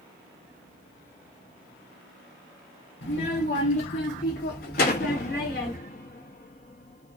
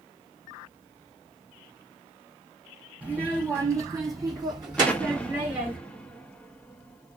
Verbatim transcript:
No one, because people don't play it.